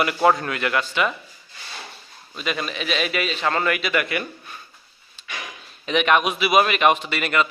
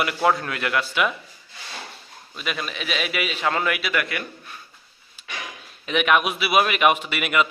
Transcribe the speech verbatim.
অনেক কঠিন হয়ে যায় কাজটা। ওই দেখেন এই যে এই যে সামান্য এইটা দেখেন, এদের কাগজ দিব আমি, কাগজটা দিই না কেন